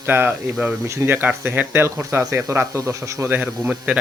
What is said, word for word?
তা এইভাবে মেশিন দিয়ে কাটছে, হ্যাঁ তেল খরচা আছে, এত রাত দশটার সময় হের ঘুমাতে